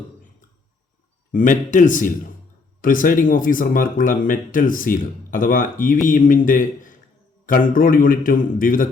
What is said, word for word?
metal seal, presiding ഓഫീസർമാർക്കുള്ള metal seal അഥവാ E V എമ്മിൻ്റെ control യൂണിറ്റും വിവിധ